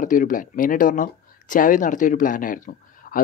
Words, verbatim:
നടത്തിയൊരു plan മെയിനായിട്ട് പറഞ്ഞാൽ ചാവി നടത്തിയൊരു പ്ലാനായിരുന്നു.